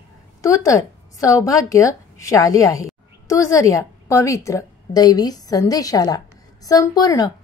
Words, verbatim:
तू तर सौभाग्यशाली आहे. तू जर या पवित्र दैवी संदेशाला संपूर्ण